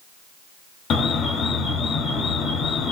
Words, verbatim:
(no speech)